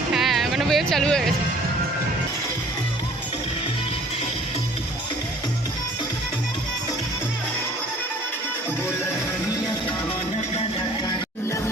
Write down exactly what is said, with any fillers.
হ্যাঁ মানে ওয়েভ চালু হয়ে গেছে।